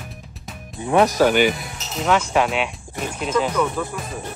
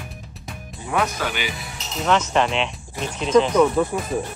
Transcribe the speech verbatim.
見ましたね。見ましたね。見つけれちゃいました。ちょっとどうします？